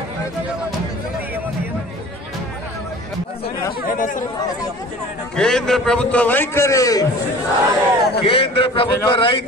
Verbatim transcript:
కేంద్ర ప్రభుత్వ వైఖరి కేంద్ర ప్రభుత్వ రైతు